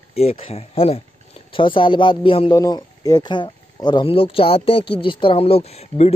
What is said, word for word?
एक हैं, है ना। छः साल बाद भी हम दोनों एक हैं और हम लोग चाहते हैं कि जिस तरह हम लोग वीडियो